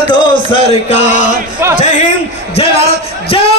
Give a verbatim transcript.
तो सरकार। जय हिंद, जय भारत, जय